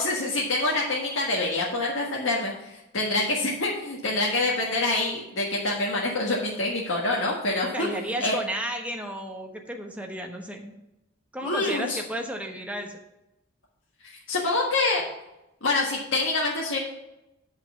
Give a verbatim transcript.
Si tengo una técnica debería poder defenderme. Tendrá que ser, tendrá que depender ahí de que también manejo yo mi técnica o no, ¿no? Pero ¿pelearías eh, con alguien o qué te gustaría? No sé. ¿Cómo consideras que puedes sobrevivir a eso? Supongo que, bueno, si técnicamente soy